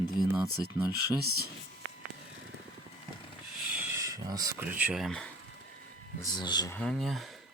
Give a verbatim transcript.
двенадцать ноль шесть. Сейчас включаем зажигание.